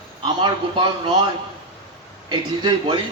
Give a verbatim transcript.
আমার গোপাল নয়, এই চিঠিটাই বলি